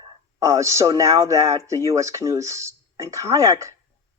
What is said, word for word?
Uh, so now that the U S Canoes and Kayak